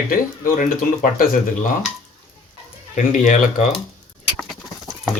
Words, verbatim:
இது ஒரு ரெண்டு துண்டு பட்டை சேர்த்துக்கலாம், ரெண்டு ஏலக்காய்,